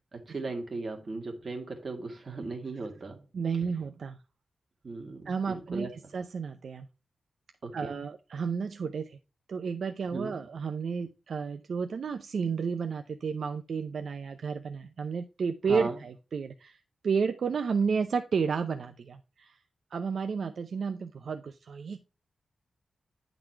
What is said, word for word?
अच्छी लाइन कही आपने, जो प्रेम करता है वो गुस्सा नहीं होता। नहीं होता। हुँ, हम आपको बिल्कुल एक ऐसा किस्सा सुनाते हैं। ओके। अ, हम ना छोटे थे, तो एक बार क्या हुआ हुँ, हमने अ, जो होता है ना आप सीनरी बनाते थे, माउंटेन बनाया, घर बनाया, हमने टे पेड़ हाँ, था एक पेड़, पेड़ को ना हमने ऐसा टेढ़ा बना दिया। अब हमारी माताजी ना हम पे बहुत गुस्सा हुई, "ये